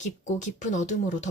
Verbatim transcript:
깊고 깊은 어둠으로